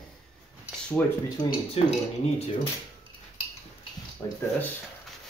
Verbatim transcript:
switch between the two when you need to, like this.